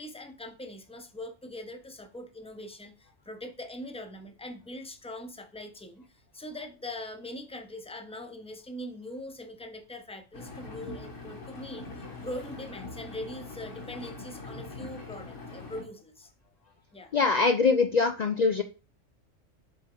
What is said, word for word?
And companies must work together to support innovation, protect the environment, and build strong supply chain. So that the many countries are now investing in new semiconductor factories to, mu- to meet growing demands and reduce uh, dependencies on a few products uh, producers. Yeah. Yeah, I agree with your conclusion.